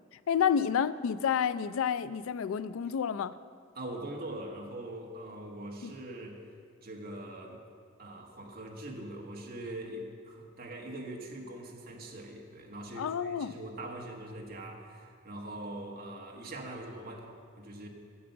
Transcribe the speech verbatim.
哎，那你呢？你在你在你在美国，你工作了吗？啊，我工作了，然后呃，我是这个呃混合制度的，我是一大概一个月去公司三次而已，对，然后其实所以其实哦，我大部分时间都是在家，然后呃一下班我就往外跑，我就是。